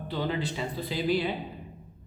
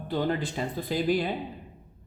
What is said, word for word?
दोनों डिस्टेंस तो सेम ही है,